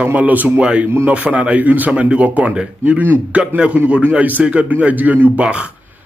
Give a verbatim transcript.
xamal la sum waay mun na fanaan ay une semaine di ko compter ñi duñu gat nekkuñu ko duñu ay seykat duñu ay jigéen yu baax